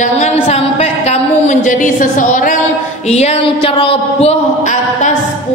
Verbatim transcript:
Jangan sampai kamu menjadi seseorang yang ceroboh atas